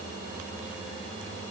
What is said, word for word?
(no speech)